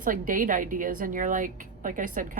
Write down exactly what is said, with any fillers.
It's like date ideas, and you're like, like I said, kind